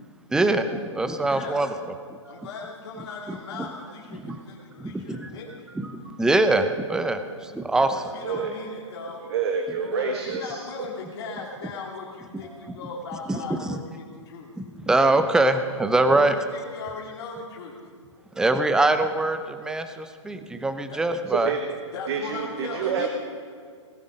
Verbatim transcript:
Yeah, that sounds wonderful. I'm glad it's coming out of your mouth. At least you can admit it. Yeah, yeah, it's awesome. You don't need it, though. Good gracious. You're not willing to cast down what you think you know about God or you the truth. Oh, okay. Is that right? I think you already know the truth. Every idle word that man shall speak, you're going to be judged by it. Did you, did you have...